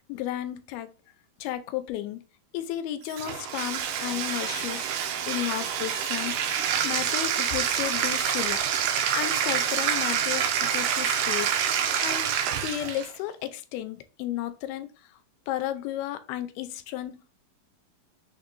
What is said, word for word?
Grand Ca- Chaco Plain is a region of swamps and marshes in northwestern Mato Grosso do Sul and southern Mato Grosso state, and to a lesser extent in northern Paraguay and eastern